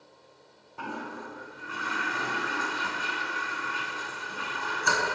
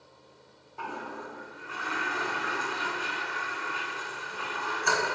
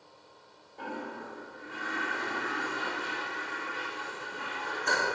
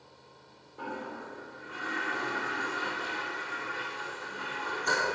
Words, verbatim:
(no speech)